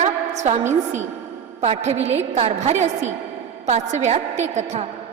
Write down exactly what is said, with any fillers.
स्वामींसी पाठविले कारभार्यासी पाचव्यात ते कथा।